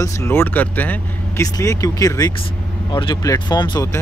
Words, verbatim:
Load करते हैं। किस लिए? क्योंकि रिग्स और जो प्लेटफॉर्म्स होते हैं